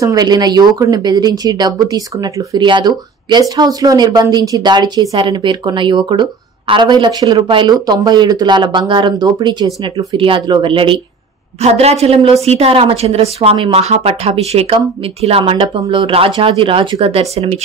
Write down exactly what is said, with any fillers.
వెళ్లిన యువకుడిని బెదిరించి డబ్బు తీసుకున్నట్లు ఫిర్యాదు. గెస్ట్ హౌస్ లో నిర్బంధించి దాడి చేశారని పేర్కొన్న యువకుడు అరవై లక్షల రూపాయలు తొంభై ఏడు తులాల బంగారం దోపిడీ చేసినట్లు ఫిర్యాదులో వెల్లడి. భద్రాచలంలో సీతారామచంద్ర స్వామి మహాపట్టాభిషేకం. మిథిలా మండపంలో రాజాది రాజుగా దర్శనమిచ్చిన